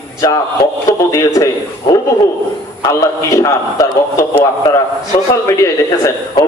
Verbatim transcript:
যা বক্তব্য দিয়েছে হুবহু আল্লাহর কি শান, তার বক্তব্য আপনারা সোশ্যাল মিডিয়ায় দেখেছেন।